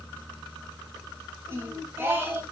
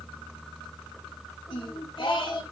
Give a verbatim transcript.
(no speech)